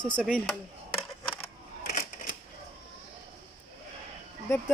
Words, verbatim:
خمسة وسبعين هلو. ده